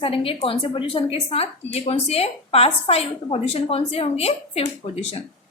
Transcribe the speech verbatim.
करेंगे कौन से पोजीशन के साथ, ये कौन सी है पास फाइव, तो पोजीशन कौन से होंगे फिफ्थ पोजीशन।